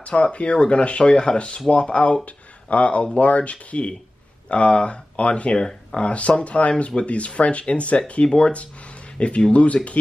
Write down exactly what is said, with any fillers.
Top here, we're going to show you how to swap out uh, a large key uh, on here. Uh, sometimes with these French inset keyboards, if you lose a key